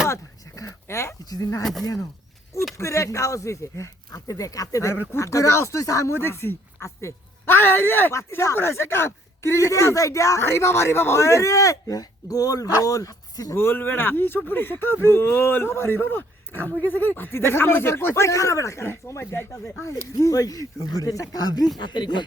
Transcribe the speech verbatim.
পদ হ্যাঁ কিছুদিন না দিয়ে নো কুত করে একটা আওয়াজ হইছে আতে দেখ আতে দেখ আরে কুত করে আওয়াজ হইছে আমিও দেখছি আস্তে আয় আয় রে সে করে সে কাম কিরি দে যাইডা আরে বাবা আরে বাবা রে গোল গোল গোল বেড়া এই সব পড়ে সে কাম গোল বাবা রে বাবা কাম হয়ে গেছে পাতি দেখ কাম হইছে ওই কারা বেড়া কারা সময় যাইতাছে ওই সব পড়ে সে কাম তাড়াতাড়ি কর